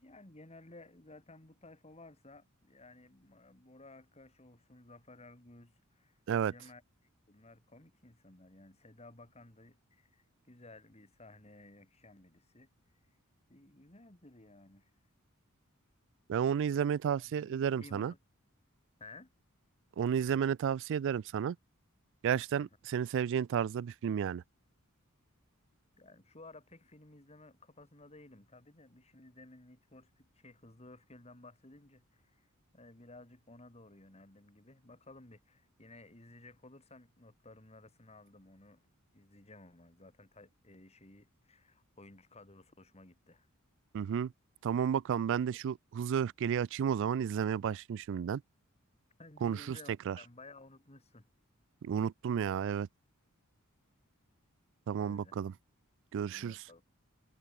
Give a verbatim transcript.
Yani genelde zaten bu tayfa varsa yani Bora Akkaş olsun, Zafer Algöz, Cem Evet. Erkek bunlar komik insanlar. Yani Seda Bakan da güzel bir sahneye yakışan birisi. E, güzeldir yani. Ben onu izlemeyi tavsiye ederim Diyeyim sana. onu. He? Onu izlemeni tavsiye ederim sana. Gerçekten senin seveceğin tarzda bir film yani. Yani şu ara pek film izleme kafasında değilim tabii de. Bir şimdi demin Need for Speed şey Hızlı ve Öfkeli'den bahsedince e, birazcık ona doğru yöneldim gibi. Bakalım bir. Yine izleyecek olursam notlarımın arasına aldım. Onu izleyeceğim ama zaten ta- e, şeyi oyuncu kadrosu hoşuma gitti. Hı hı. Tamam bakalım, ben de şu Hızlı Öfkeli'yi açayım o zaman, izlemeye başlayayım şimdiden. Bence Konuşuruz izle onu. tekrar. Sen bayağı unutmuşsun. Unuttum ya, evet. Tamam Öyle. bakalım. İyi Görüşürüz. bakalım.